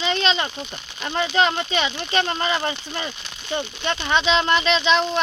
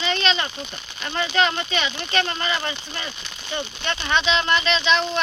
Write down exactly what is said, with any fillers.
અહીંયા લખો અમારે જો અમે તે હજુ કેમ અમારા વર્ષમાં ક્યાંક હાદા માટે જવું